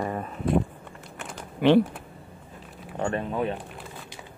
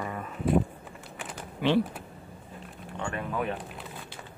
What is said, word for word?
uh, nih kalau ada yang mau ya.